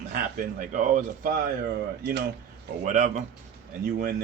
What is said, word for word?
happened, like, oh, it's a fire, or, you know, or whatever, and you in